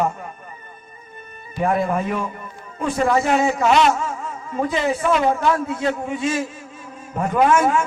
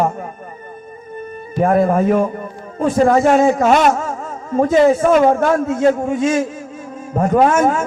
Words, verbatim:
प्यारे भाइयों, उस राजा ने कहा मुझे ऐसा वरदान दीजिए गुरुजी, भगवान